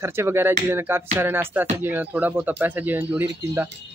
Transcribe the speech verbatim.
खर्चे वगैरह जो है काफ़ी सारे नाश्ता से जो है थोड़ा बहुत पैसा जो है जोड़ी रखिंदा